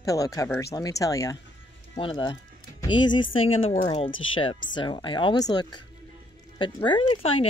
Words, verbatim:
pillow covers, let me tell you. One of the easiest thing in the world to ship. So I always look, but rarely find